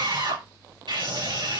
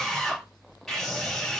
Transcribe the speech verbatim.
(no speech)